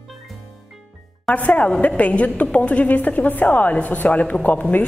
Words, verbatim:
Marcelo, depende do ponto de vista que você olha. Se você olha para o copo meio